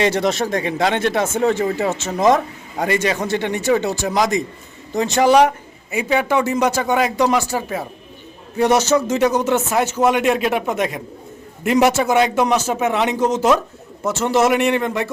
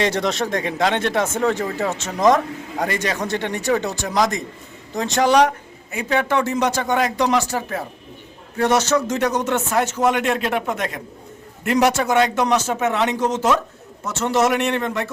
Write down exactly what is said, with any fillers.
এই যে দর্শক দেখেন ডানে যেটা আছিল ওই যে ওইটা হচ্ছে নর, আর এই যে এখন যেটা নিচে ওইটা হচ্ছে মাদি। তো ইনশাল্লাহ এই পেয়ারটাও ডিম বাচ্চা করা একদম মাস্টার পেয়ার। প্রিয় দর্শক দুইটা কবুতরের সাইজ কোয়ালিটি আর গেট আপটা দেখেন, ডিম বাচ্চা করা একদম মাস্টার পেয়ার রানিং কবুতর। পছন্দ হলে নিয়ে নেবেন ভাই।